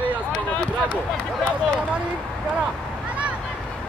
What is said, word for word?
Brawo! Brawo!